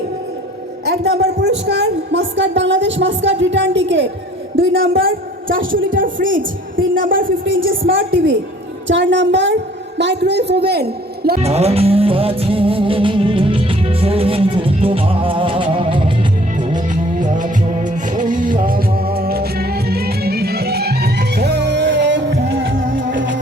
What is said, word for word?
এক নম্বর পুরস্কার Muscat Bangladesh Muscat return ticket, দুই নম্বর চারশো লিটার ফ্রিজ, তিন নম্বর ফিফটি ইঞ্চি স্মার্ট টিভি, চার নম্বর মাইক্রোওয়েভ ওভেন।